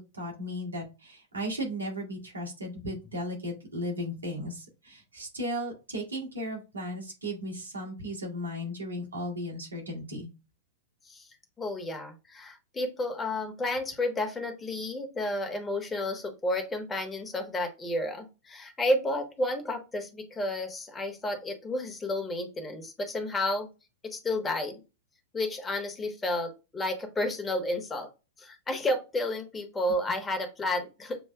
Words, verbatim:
taught me that I should never be trusted with delicate living things. Still, taking care of plants gave me some peace of mind during all the uncertainty. Oh yeah. People um plants were definitely the emotional support companions of that era. I bought one cactus because I thought it was low maintenance, but somehow it still died, which honestly felt like a personal insult. I kept telling people I had a plant